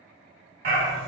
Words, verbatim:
(no speech)